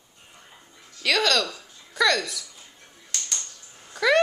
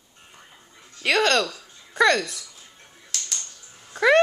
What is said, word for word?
Yoo-hoo! Cruz! Cruz!